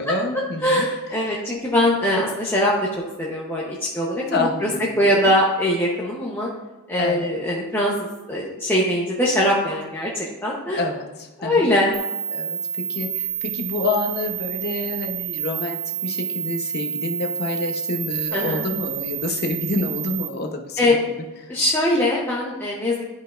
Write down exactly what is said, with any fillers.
Evet, çünkü ben, eee, aslında şarap da çok seviyorum bu arada içki olarak ama Tahmin prosecco'ya edebiliyorum. da, eee, yakınım ama, Evet. eee, hani, Fransız, eee, şey deyince de şarap yani gerçekten. Evet. Hı hı. Öyle. Evet. Peki peki bu anı, böyle, hani, romantik bir şekilde sevgilinle paylaştığın, ııı, Hı hı. oldu mu ya da sevgilin oldu mu? O da bir soru Eee, tabii. şöyle, ben, eee, ne yazık